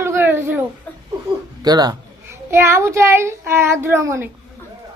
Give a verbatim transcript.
কেডা? এ আবু চাই আর আব্দুর রহমানে।